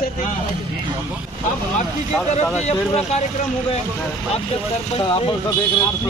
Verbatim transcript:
अब आपकी तरफ से ये पूरा कार्यक्रम हो गया, आप जब सरपंच आप देख रहे हैं।